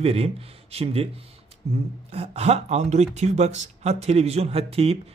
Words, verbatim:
vereyim. Şimdi ha Android T V Box, ha televizyon, ha teyip